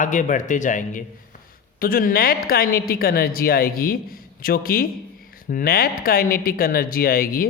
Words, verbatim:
आगे बढ़ते जाएंगे। तो जो नेट काइनेटिक एनर्जी आएगी, जो कि नेट काइनेटिक एनर्जी आएगी